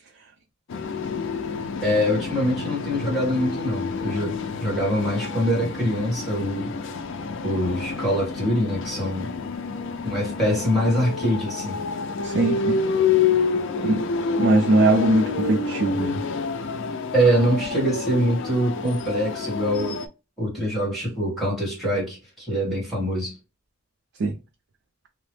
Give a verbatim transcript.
É, ultimamente eu não tenho jogado muito não. Eu jo- jogava mais quando era criança o- os Call of Duty, né? Que são um F P S mais arcade, assim. Sim, mas não é algo muito competitivo. É, não chega a ser muito complexo, igual outros jogos tipo Counter-Strike, que é bem famoso. Sim.